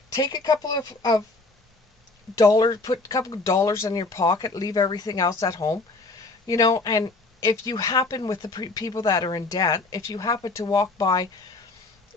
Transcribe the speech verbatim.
take a couple of, of dollars, put a couple of dollars in your pocket, leave everything else at home, you know, and if you happen with the pre- people that are in debt, if you happen to walk by